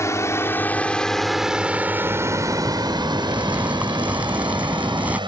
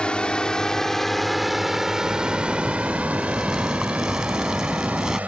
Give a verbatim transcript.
(no speech)